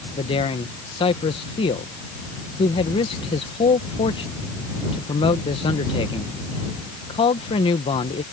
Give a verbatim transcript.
the daring Cypress Field, who had risked his whole fortune to promote this undertaking, called for a new bond